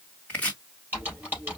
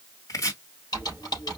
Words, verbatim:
(no speech)